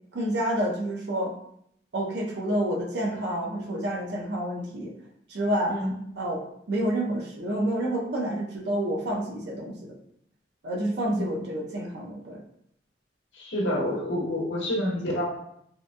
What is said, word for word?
更加的，就是说，OK，除了我的健康或者是我家人健康问题之外，嗯呃，没有任何事，没有没有任何困难是值得我放弃一些东西的，呃，就是放弃我这个健康的，对。是的，我我我我是能理解到。